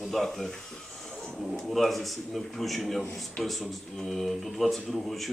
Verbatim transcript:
Дати у разі невключення в список до двадцять другого числа